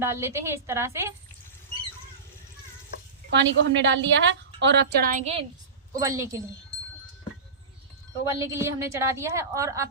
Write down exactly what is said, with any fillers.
डाल लेते हैं इस तरह से। पानी को हमने डाल लिया है और अब चढ़ाएंगे उबलने के लिए। तो उबलने के लिए हमने चढ़ा दिया है और अब